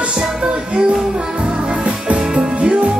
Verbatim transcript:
Shuffle you out, you